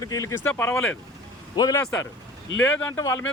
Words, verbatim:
వీళ్ళకి ఇస్తే పర్వాలేదు, వదిలేస్తారు. లేదంటే వాళ్ళ మీద